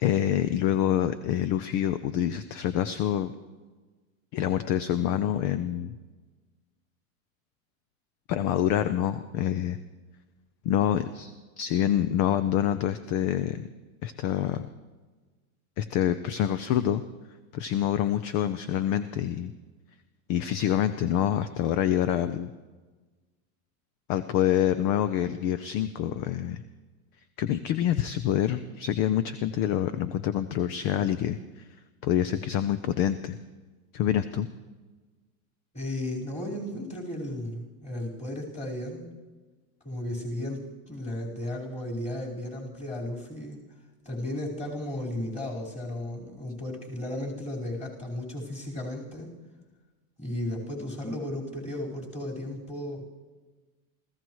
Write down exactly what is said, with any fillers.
Eh, y luego eh, Luffy utiliza este fracaso y la muerte de su hermano en- para madurar, ¿no? Eh, no, si bien no abandona todo este, esta, este personaje absurdo, pero sí madura mucho emocionalmente y, y físicamente, ¿no? Hasta ahora llegar al, al poder nuevo que es el Gear cinco. eh. ¿Qué, opi- qué opinas de ese poder? Sé que hay mucha gente que lo, lo encuentra controversial y que podría ser quizás muy potente. ¿Qué opinas tú? Eh, no, yo encuentro que el, el poder está bien. Como que si bien le, te da como habilidades bien amplias a Luffy, también está como limitado. O sea, no, un poder que claramente lo desgasta mucho físicamente y después de usarlo por un periodo corto de tiempo